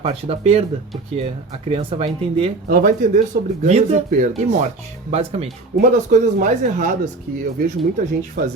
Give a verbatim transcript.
a parte da perda, porque a criança vai entender... Ela vai entender sobre ganhos e perdas. E morte, basicamente. Uma das coisas mais erradas que eu vejo muita gente fazer